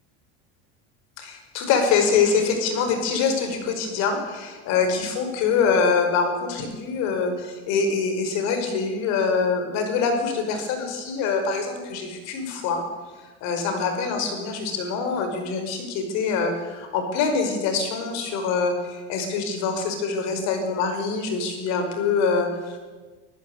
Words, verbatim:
Tout à fait, c'est c'est effectivement des petits gestes du quotidien, heu, qui font que, heu, bah, on contribue, heu et et et c'est vrai que je l'ai eu, heu, bah, de la bouche de personnes aussi, heu, par exemple, que j'ai vues qu'une fois. Heu, ça me rappelle un souvenir justement, heu, d'une jeune fille qui était, heu, en pleine hésitation sur, heu: «Est-ce que je divorce? Est-ce que je reste avec mon mari?» Je suis un peu, heu